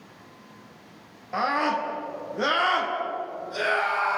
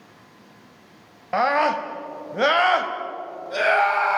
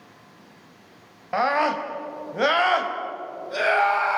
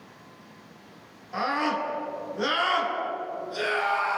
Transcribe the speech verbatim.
Ah! Ah! Ah!